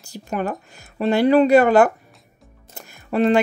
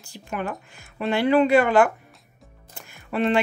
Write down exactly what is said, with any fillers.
petit point là. On a une longueur là. On en a